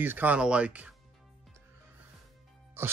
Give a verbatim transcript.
He's kind of like